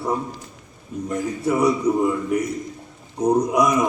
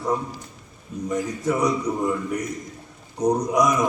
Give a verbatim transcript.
മരിച്ചവർക്ക് വേണ്ടി ഖുർആൻ